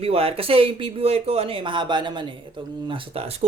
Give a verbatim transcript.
P B wire. Kasi yung P B wire ko, ano eh, mahaba naman eh. Itong nasa taas.